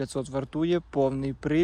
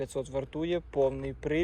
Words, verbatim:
п'ятсот вартує, повний привід.